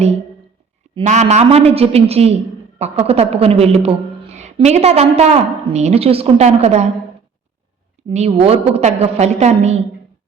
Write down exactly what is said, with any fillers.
నా నామాన్ని జపించి పక్కకు తప్పుకొని వెళ్ళిపో, మిగతాదంతా నేను చూసుకుంటాను కదా. నీ ఓర్పుకు తగ్గ ఫలితాన్ని